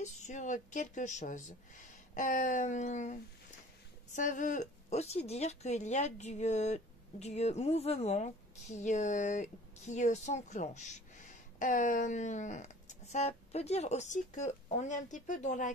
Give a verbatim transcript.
sur quelque chose. Euh, ça veut aussi dire qu'il y a du, euh, du mouvement qui, euh, qui euh, s'enclenche. Euh, ça peut dire aussi qu'on est un petit peu dans la